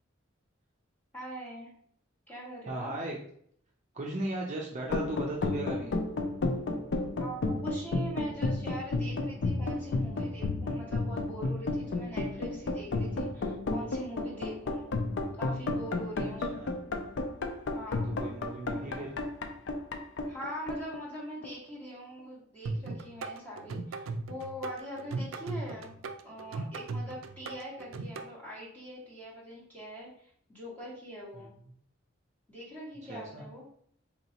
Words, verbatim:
हाय। क्या कर रहे हाँ हो आप? हाय। कुछ नहीं यार, जस्ट बैठा था। तू बता, तू क्या कर रही है? आ, कुछ नहीं, मैं जस्ट यार देख रही थी कौन सी मूवी देखूं, मतलब बहुत बोर हो रही थी तो मैं नेटफ्लिक्स ही देख रही थी। कौन सी मूवी देखूं, काफी बोर हो रही हूँ। अच्छा, हाँ। तो कोई मूवी देखी फिर? हाँ, मतलब मतलब मैं देख ही रही हूँ, देख रखी है मैंने सारी। वो वाली आपने देखी है? अ, एक मतलब टी आई करके है, मतलब आई टी है, टी आई पता नहीं क्या है। जोकर की है वो। हम्म। देख रखी अच्छा, क्या आपने ऐसा। वो?